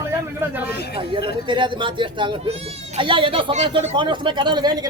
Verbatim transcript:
தெரியாது மாத்தி வச்சிட்டாங்க ஐயா. ஏதோ சொந்த போன வருஷமே கடவுள் வேணிக்க